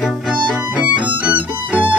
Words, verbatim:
(no speech)